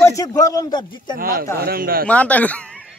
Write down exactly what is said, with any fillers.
पछि गरमटा जित्छन् माता माता